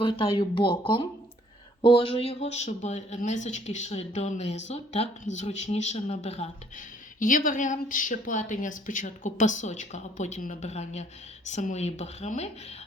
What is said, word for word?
Повертаю боком, ложу його, щоб низочки йшли донизу, так зручніше набирати. Є варіант ще плетення спочатку пасочка, а потім набирання самої бахроми,